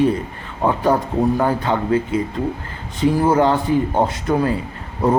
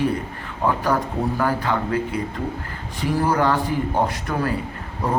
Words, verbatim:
অর্থাৎ কন্যায় থাকবে কেতু। সিংহ রাশির অষ্টমে